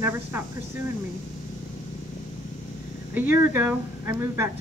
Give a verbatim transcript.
never stopped pursuing me. A year ago, I moved back to